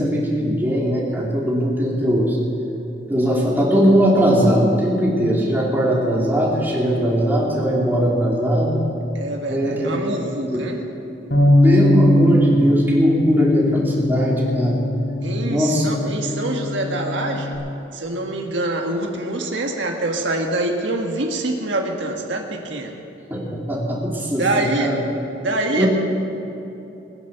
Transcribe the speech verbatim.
saber que ninguém, né, cara, todo mundo tem teus teus afa tá todo mundo atrasado o tempo inteiro, você já acorda atrasado, você chega atrasado, você vai embora atrasado. É verdade, é uma loucura. Pelo amor de Deus, que loucura que é aquela cidade, cara. Em São, Nossa. em São José da Laje, se eu não me engano, o último censo, né, até eu sair daí, tinham vinte e cinco mil habitantes, cidade pequena. Nossa Daí, senhora. daí